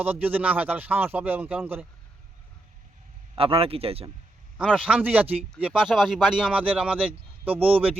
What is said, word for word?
যদি না হয় তাহলে সাহস পাবে এবং কেমন করে? আপনারা কি চাইছেন? আমরা শান্তি যাচ্ছি, যে পাশাপাশি বাড়ি আমাদের, আমাদের তো বউ বেটি